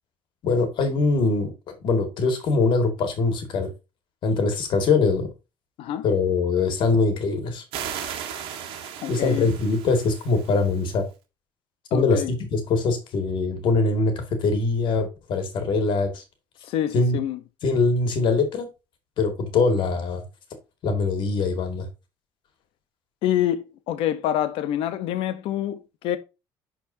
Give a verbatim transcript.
Bueno, hay un, bueno, Trío es como una agrupación musical. Cantan estas canciones, ¿no? Ajá. Pero están muy increíbles. Y Ok, están tranquilitas, es como para amenizar. Son de ok. las típicas cosas que ponen en una cafetería para estar relax, Sí, sí, sí. sin, mm, sin, sin la letra, pero con toda la, la melodía y banda. Y, ok, para terminar, dime tú qué